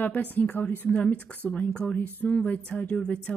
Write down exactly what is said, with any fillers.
Ապես հինգ հարյուր հիսուն դրամից սկսում է, հինգ հարյուր հիսուն, վեց հարյուր, վեց